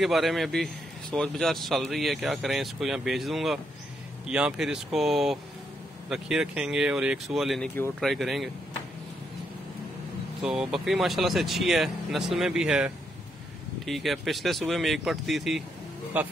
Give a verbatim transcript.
के बारे में अभी सोच विचार चल रही है, क्या करें, इसको यहाँ बेच दूंगा या फिर इसको रखिए रखेंगे और एक सुबह लेने की और ट्राई करेंगे। तो बकरी माशाल्लाह से अच्छी है, नस्ल में भी है, ठीक है। पिछले सुबह में एक पट दी थी,